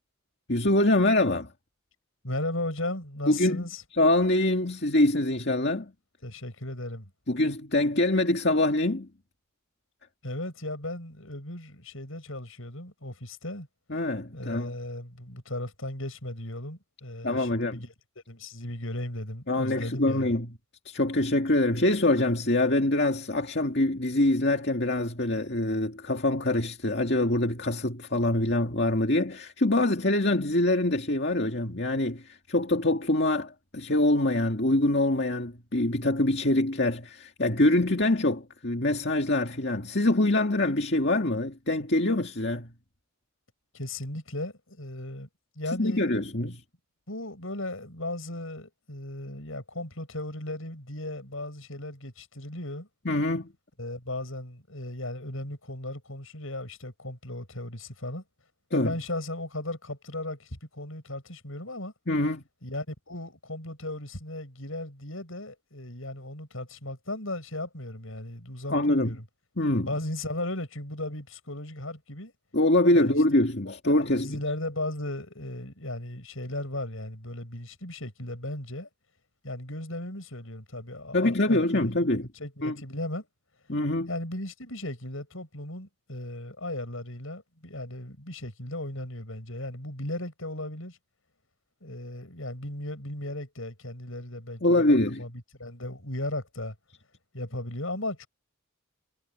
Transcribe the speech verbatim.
Yusuf Hocam merhaba. Merhaba hocam, Bugün nasılsınız? sağ olun iyiyim. Siz de iyisiniz inşallah. Teşekkür ederim. Bugün denk gelmedik sabahleyin. Evet ya ben öbür şeyde çalışıyordum, ofiste. Ha, tamam. Ee, bu, bu taraftan geçmedi yolum. Ee, Tamam şimdi bir hocam. gelip dedim, sizi bir göreyim dedim. Tamam eksik Özledim yani. olmayın. Çok teşekkür ederim. Şey soracağım size ya ben biraz akşam bir dizi izlerken biraz böyle e, kafam karıştı. Acaba burada bir kasıt falan filan var mı diye. Şu bazı televizyon dizilerinde şey var ya hocam. Yani çok da topluma şey olmayan, uygun olmayan bir, bir takım içerikler. Ya görüntüden çok mesajlar filan. Sizi huylandıran bir şey var mı? Denk geliyor mu size? Kesinlikle. Ee, Siz ne yani görüyorsunuz? bu böyle bazı e, ya komplo teorileri diye bazı şeyler geçiştiriliyor. Hı hı. Ee, bazen e, yani önemli konuları konuşunca ya işte komplo teorisi falan. Ya ben Evet. şahsen o kadar kaptırarak hiçbir konuyu tartışmıyorum ama Hı hı. yani bu komplo teorisine girer diye de e, yani onu tartışmaktan da şey yapmıyorum yani uzak Anladım. durmuyorum. Hı. Bazı insanlar öyle çünkü bu da bir psikolojik harp gibi. Olabilir. E, Doğru işte diyorsunuz. Doğru tespit. dizilerde bazı e, yani şeyler var yani böyle bilinçli bir şekilde bence yani gözlemimi söylüyorum tabii Tabii art tabii niyeti hocam tabii. gerçek Hı niyeti bilemem. hı. Hı. Yani bilinçli bir şekilde toplumun e, ayarlarıyla yani bir şekilde oynanıyor bence. Yani bu bilerek de olabilir. E, yani bilmiyor, bilmeyerek de kendileri de belki bir Olabilir. akıma, bir trende uyarak da yapabiliyor. Ama